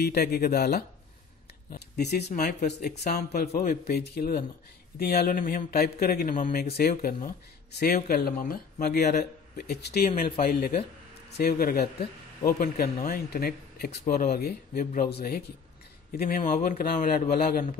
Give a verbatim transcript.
tag එක දාලා this is my first example for web page කියලා දානවා. ඉතින් යාළුවනේ මෙහෙම type කරගෙන මම මේක save කරනවා. save කළා මම මගේ අර H T M L file එක save කරගත්ත open කරනවා internet explorer වගේ web browser එකකින්. ඉතින් මෙහෙම open කරන වෙලාවට බලා ගන්න